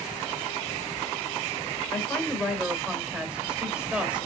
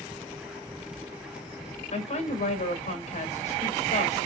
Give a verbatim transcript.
I find the writer of Tomcats pretty sharp.